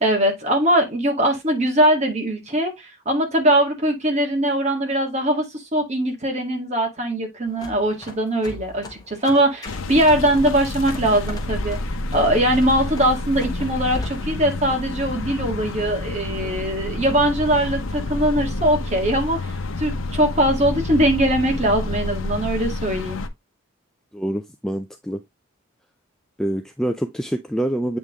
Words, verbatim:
Evet ama yok, aslında güzel de bir ülke. Ama tabii Avrupa ülkelerine oranla biraz daha havası soğuk. İngiltere'nin zaten yakını, o açıdan öyle açıkçası. Ama bir yerden de başlamak lazım tabii. Aa, Yani Malta da aslında iklim olarak çok iyi de sadece o dil olayı, e, yabancılarla takılınırsa okey ama Türk çok fazla olduğu için dengelemek lazım, en azından öyle söyleyeyim. Doğru, mantıklı. Ee, Kübra çok teşekkürler ama